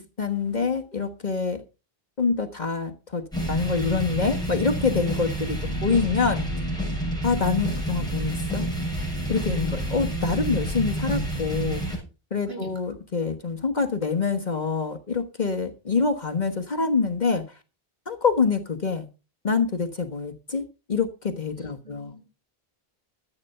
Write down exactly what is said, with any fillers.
비슷한데 이렇게 좀 더 다 더 많은 걸 이뤘네? 막 이렇게 된 것들이 또 보이면 '아 나는 그동안 뭐 했어?' 이렇게 되는 거예요. 어 나름 열심히 살았고 그니까. 그래도 이렇게 좀 성과도 내면서 이렇게 이뤄 가면서 살았는데 한꺼번에 그게 '난 도대체 뭐 했지?' 이렇게 되더라고요. 음.